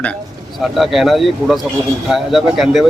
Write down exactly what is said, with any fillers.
ਸਾਡਾ ਕਹਿਣਾ ਜੀ ਕੂੜਾ ਸਭ ਨੂੰ ਉਠਾਇਆ ਜਾਵੇ, ਕਹਿੰਦੇ